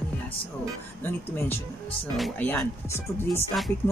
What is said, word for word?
Yeah, so no need to mention. So, ayan. So, for today's topic